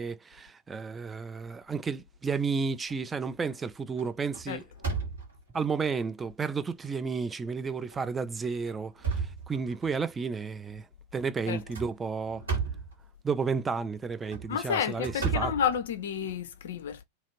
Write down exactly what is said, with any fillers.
eh, anche gli amici, sai, non pensi al futuro, pensi eh. al momento, perdo tutti gli amici, me li devo rifare da zero, quindi poi alla fine te ne penti eh. dopo dopo vent'anni, te ne penti, Ma dici, ah, se senti, l'avessi perché non fatto. valuti di scriverti?